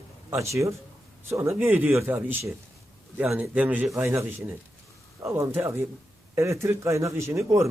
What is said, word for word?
açıyor. Sonra büyütüyor tabii işi. Yani demirci kaynak işini. Ama tabii elektrik kaynak işini görmüyor.